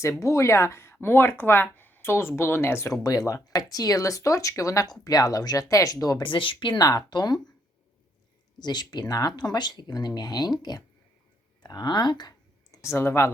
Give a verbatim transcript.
цибуля, морква. Соус болоне зробила. А ті листочки вона купляла вже теж добре. Зі шпінатом. Зі шпінатом, бачите, які вони м'ягенькі. Так. Заливала